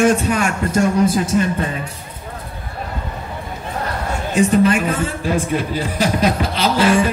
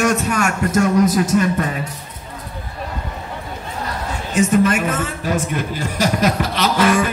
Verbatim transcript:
It's hot, but don't lose your tempo. Is the mic on? That was good, yeah. I'm on.